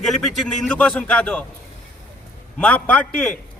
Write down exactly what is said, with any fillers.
గెలిపించింది ఇందుకోసం కాదు, మా పార్టీ